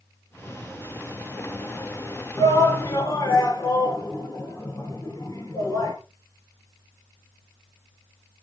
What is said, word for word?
Open your heart, asshole.